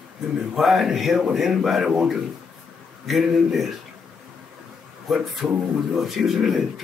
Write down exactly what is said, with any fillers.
I mean, why in the hell would anybody want to get into this? What food? She was really